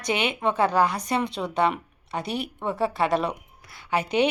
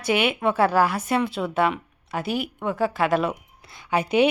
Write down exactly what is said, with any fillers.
చే ఒక రహస్యం చూద్దాం, అది ఒక కథలో. అయితే